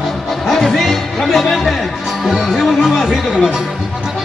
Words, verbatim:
Ahora sí, rápidamente, hacemos un nuevo vasito, camarada.